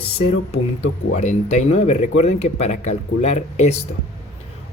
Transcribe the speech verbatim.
cero punto cuarenta y nueve. Recuerden que para calcular esto